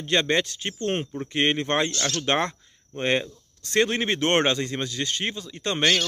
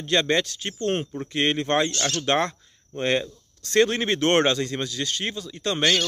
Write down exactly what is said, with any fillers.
diabetes tipo um, porque ele vai ajudar, é, sendo inibidor das enzimas digestivas e também